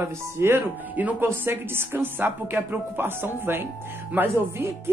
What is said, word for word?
travesseiro e não consegue descansar porque a preocupação vem. Mas eu vim aqui